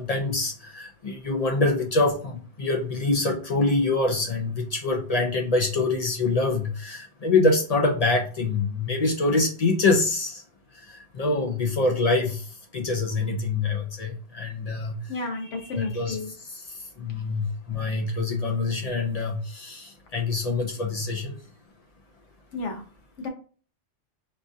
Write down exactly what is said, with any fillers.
Sometimes you wonder which of your beliefs are truly yours and which were planted by stories you loved. Maybe that's not a bad thing. Maybe stories teach us, no, before life teaches us anything, I would say. And uh, Yeah, that definitely. was mm, my closing conversation. And uh, thank you so much for this session. Yeah.